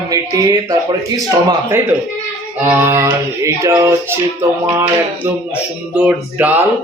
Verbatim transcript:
মেটে তারপরে কি স্টমাক, তাই তো। আর এইটা হচ্ছে তোমার একদম সুন্দর ডাল।